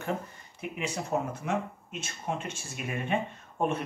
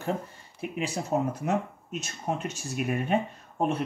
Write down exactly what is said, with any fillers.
Tek bir resim formatının iç kontür çizgilerini oluşturacağız.